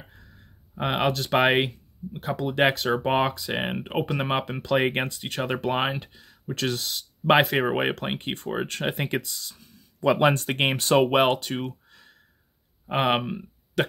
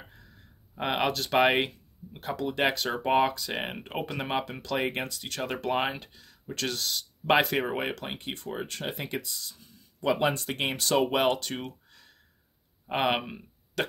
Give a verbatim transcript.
uh, I'll just buy a couple of decks or a box and open them up and play against each other blind, which is my favorite way of playing Keyforge. I think it's what lends the game so well to um, the